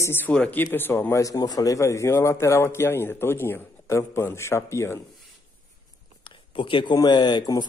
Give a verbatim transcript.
Esses furos aqui, pessoal, mas como eu falei, vai vir uma lateral aqui ainda, todinha, tampando, chapeando. Porque como é, como eu